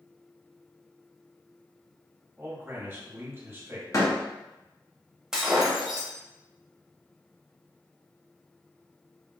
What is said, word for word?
Old Grannis weaved his fate.